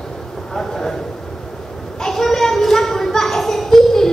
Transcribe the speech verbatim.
Échame a mí la culpa ese título.